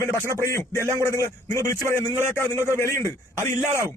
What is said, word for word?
ഭക്ഷണപ്രിയയും ഇതെല്ലാം കൂടെ നിങ്ങൾ നിങ്ങൾ വിളിച്ചു പറയാം. നിങ്ങളെക്കാൾ നിങ്ങൾക്ക് വിലയുണ്ട്, അത് ഇല്ലാതാവും.